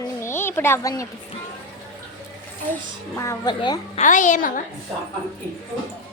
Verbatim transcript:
అన్నీ ఇప్పుడు అవ్వని చెప్పిస్తాను మా అవ్వలే అవ ఏమవ్వ